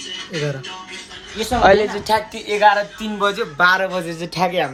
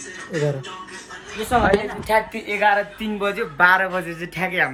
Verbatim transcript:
एघार अहिले चाहिँ ठ्याक्कै एघार तीन बज्यो बाह्र बजे चाहिँ ठ्याक्कै